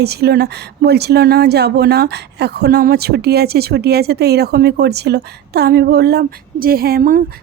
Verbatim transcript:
ছিল না, বলছিল না যাব না, এখনও আমার ছুটি আছে ছুটি আছে তো এইরকমই করছিল। তো আমি বললাম যে হ্যাঁ মা